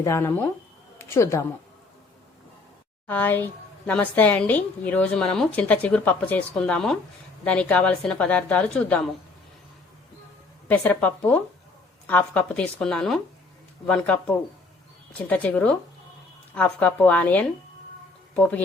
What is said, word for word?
విధానము చూద్దాము. హాయ్, నమస్తే అండి. ఈరోజు మనము చింత చిగురు పప్పు చేసుకుందాము. దానికి కావలసిన పదార్థాలు చూద్దాము. పెసరపప్పు హాఫ్ కప్పు తీసుకున్నాను, వన్ కప్పు చింత చిగురు, హాఫ్ కప్పు ఆనియన్, పోపు